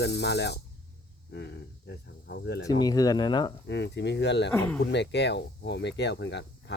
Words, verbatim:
เฮือนมาแล้วอืมจะสั่งเขาเฮือนแล้วสิมีเฮือนนะเนาะอืมสิมีเฮือนแล้วขอบคุณแม่แก้วโอ้แม่แก้วเพิ่นก็